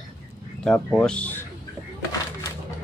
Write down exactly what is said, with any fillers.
Tapos